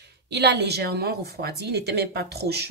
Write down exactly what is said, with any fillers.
Il a légèrement refroidi, il n'était même pas trop chaud.